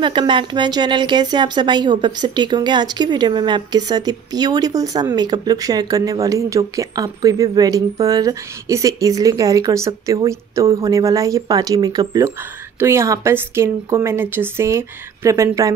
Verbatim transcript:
Welcome back to my channel. कैसे आप सब? आई होप आप सब ठीक होंगे। आज की वीडियो में मैं आपके साथ एक ब्यूटीफुल सा मेकअप लुक शेयर करने वाली हूँ, जो कि आप कोई भी वेडिंग पर इसे इजीली कैरी कर सकते हो। तो होने वाला है ये पार्टी मेकअप लुक। तो यहाँ पर स्किन को मैंने अच्छे से प्रेप एंड प्राइम